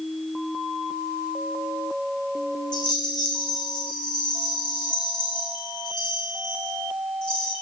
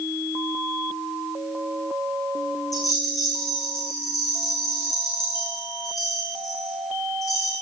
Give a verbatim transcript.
(no speech)